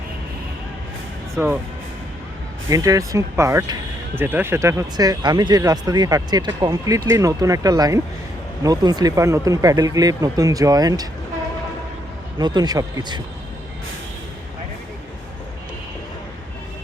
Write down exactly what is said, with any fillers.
So interesting part যেটা সেটা হচ্ছে আমি যে রাস্তা দিয়ে হাঁটছি এটা কমপ্লিটলি নতুন একটা লাইন, নতুন স্লিপার, নতুন প্যাডেল ক্লিপ, নতুন জয়েন্ট, নতুন সব কিছু।